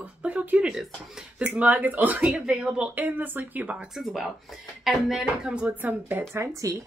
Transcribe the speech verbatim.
Look how cute it is. This mug is only available in the Sleep Cute box as well. And then it comes with some bedtime tea.